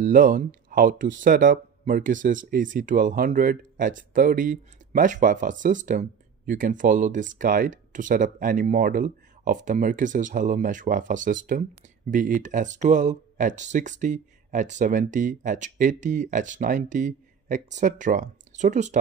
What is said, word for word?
learn how to set up Mercosys A C twelve hundred H thirty Mesh Wi-Fi system. You can follow this guide to set up any model of the Mercosys Hello Mesh Wi-Fi system, be it H twelve, H sixty, H seventy, H eighty, H ninety, et cetera. So to start